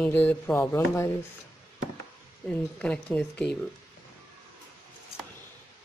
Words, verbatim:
There's a problem by this in connecting this cable.